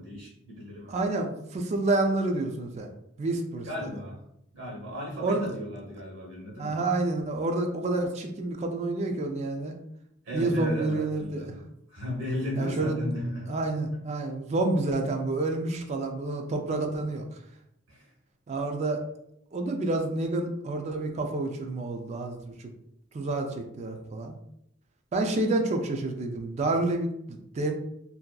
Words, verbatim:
Değişik birileri var. Aynen, fısıldayanları diyorsun sen. Whispers. Galiba. Galiba. Alif Orada... diyorlardı galiba birine, değil mi? Aha, aynen. Orada o kadar çirkin bir kadın oynuyor ki onu yani. Evet, niye zombileri evet, yenildi? Belli yani şöyle zaten. Aynen, aynen. Zombi zaten bu. Ölmüş falan. Buna toprak atanıyor. Orada o da biraz Negan, orada bir kafa uçurma oldu. Az buçuk tuzağa çektiler falan. Ben şeyden çok şaşırdıydım. Daredevil,